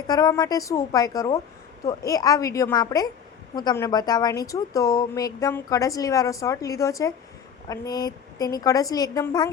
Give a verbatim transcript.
કરવા માટે શું ઉપાય કરવો તો એ આ વિડીયોમાં આપણે હું તમને બતાવવાની છું। તો મેં એકદમ કડચલીવાળો શર્ટ લીધો છે અને તેની કડચલી એકદમ ભાંગી